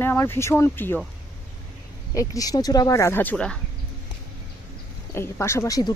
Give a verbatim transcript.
আমার ভীষণ প্রিয় এই কৃষ্ণচূড়া বা রাধাচূড়া, এই পাশাপাশি